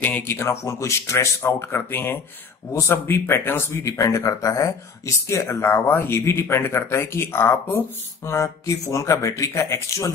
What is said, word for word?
करते हैं, कितना फोन को स्ट्रेस आउट करते हैं, वो सब भी पैटर्न्स भी डिपेंड करता है। इसके अलावा ये भी डिपेंड करता है कि आप के फोन का बैटरी का एक्चुअल